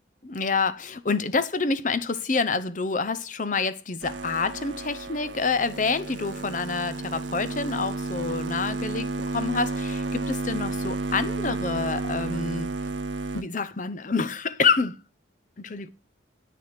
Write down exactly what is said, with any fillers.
Ja, und das würde mich mal interessieren. Also, du hast schon mal jetzt diese Atemtechnik, äh, erwähnt, die du von einer Therapeutin auch so nahegelegt bekommen hast. Gibt es denn noch so andere, ähm, wie sagt man, ähm Entschuldigung.